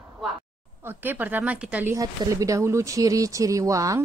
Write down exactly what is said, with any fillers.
wang. Okey, pertama kita lihat terlebih dahulu ciri-ciri wang.